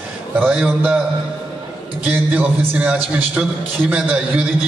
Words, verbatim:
Rayonda kendi ofisini açmıştı. Kime de yürüdü.